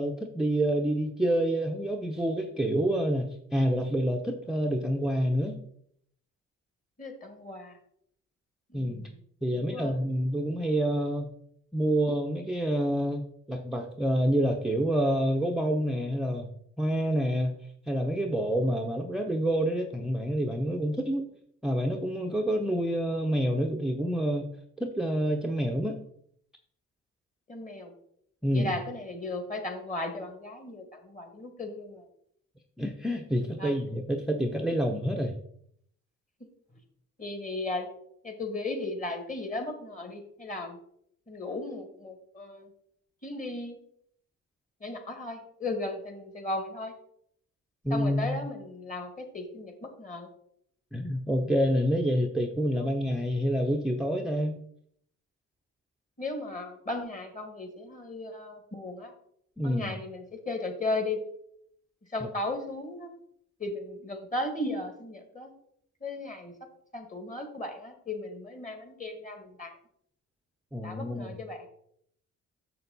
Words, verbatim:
thích đi đi đi chơi hóng gió vi vu các kiểu nè, à và đặc biệt là thích được tặng quà nữa. Thích được tặng quà. Ừ. Thì mấy lần tôi cũng hay uh, mua mấy cái uh, lặt vặt uh, như là kiểu uh, gấu bông nè, hay là hoa nè, hay là mấy cái bộ mà mà lắp ráp Lego để, để tặng bạn, thì bạn nó cũng thích lắm. À, bạn nó cũng có có nuôi uh, mèo nữa thì cũng uh, thích uh, chăm mèo lắm á. Chăm mèo. Ừ. Vậy là cái này là vừa phải tặng quà cho bạn gái, vừa tặng quà cho thú cưng luôn rồi. Thì chắc phải, phải phải tìm cách lấy lòng hết rồi. Vậy thì theo tôi nghĩ thì làm cái gì đó bất ngờ đi, hay là mình ngủ một một uh, chuyến đi nhỏ nhỏ thôi, gần gần thành Sài Gòn mình thôi, xong ừ. rồi tới đó mình làm một cái tiệc sinh nhật bất ngờ. Ok nè, nếu vậy thì tiệc của mình là ban ngày hay là buổi chiều tối ta? Nếu mà ban ngày không thì sẽ hơi uh, buồn á. Ban ừ. ngày thì mình sẽ chơi trò chơi đi, xong tối xuống đó, thì mình gần tới cái giờ sinh nhật á, cái ngày sắp sang tuổi mới của bạn á, thì mình mới mang bánh kem ra mình tặng, đã bất ngờ cho bạn.